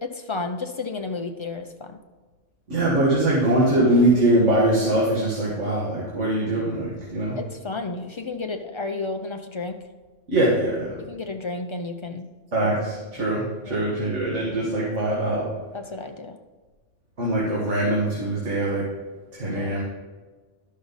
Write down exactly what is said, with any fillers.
It's fun. Just sitting in a movie theater is fun. Yeah, but just like going to the movie theater by yourself, it's just like wow, like what are you doing? Like, you know? It's fun. You, if you can get it, are you old enough to drink? Yeah, yeah. You can get a drink and you can. Facts. True, true, true. And then just like vibe out That's what I do. on like a random Tuesday at like ten a m.